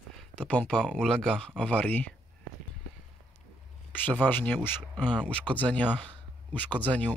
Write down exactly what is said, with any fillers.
ta pompa ulega awarii. Przeważnie usz, uszkodzenia, uszkodzeniu